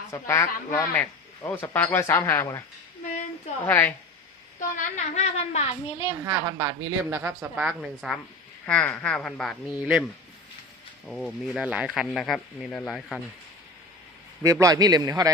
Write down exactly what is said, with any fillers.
สปาร์คล้อแม็กโอ้สปาร์คร้อยสามห้าหมดนะแม่นจ่อเท่าไหร่ตัวนั้นน่ะห้าพันบาทมีเล่มห้าพันบาทมีเล่มนะครับสปาร์คหนึ่งสามห้าห้าพันบาทมีเล่มโอ้มีหลายหลายคันนะครับมีหลายหลายคันเรียบร้อยมีเล่มเนี่ยเท่าไหร่